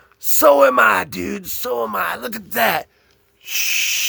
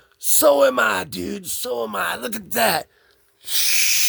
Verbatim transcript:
So am I, dude. So am I. Look at that. Shh.